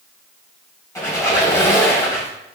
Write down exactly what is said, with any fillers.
(no speech)